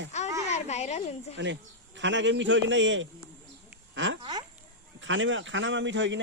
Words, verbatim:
Viral हुन्छ। अनि खाना के मिठो कि नै? हाँ? खाने में खाना में मीठा हो कि